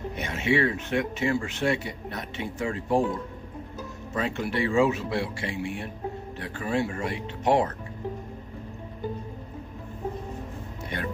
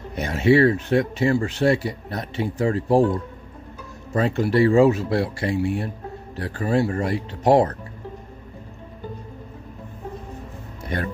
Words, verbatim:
And here in September second, nineteen thirty-four, Franklin D. Roosevelt came in to commemorate the park.